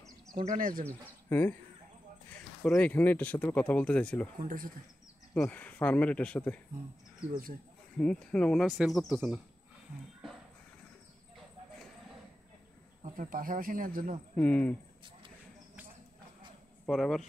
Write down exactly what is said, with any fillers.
কোনটা নেওয়ার জন্য? হ্যাঁ, ওরা এখানে এটার সাথে কথা বলতে চাইছিল। কোনটার সাথে? ফার্মের এটার সাথে। কি বলছে? হুম, ওনার সেল করতেছে না। আপনার পাশাপাশি নেওয়ার জন্য? হুম, পরে আবার